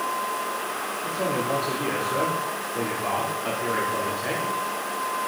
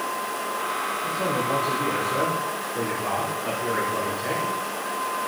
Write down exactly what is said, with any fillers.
It's only once a year, sir. Three o'clock, at three o'clock, ten.